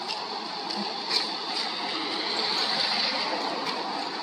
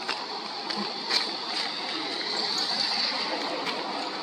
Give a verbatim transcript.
(no speech)